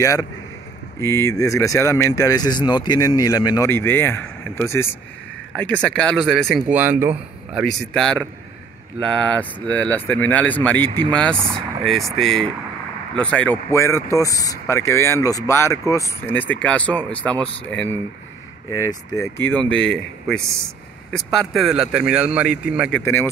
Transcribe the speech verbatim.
y desgraciadamente a veces no tienen ni la menor idea. Entonces hay que sacarlos de vez en cuando a visitar las, las terminales marítimas, este, los aeropuertos, para que vean los barcos. En este caso estamos en este, aquí donde pues es parte de la terminal marítima que tenemos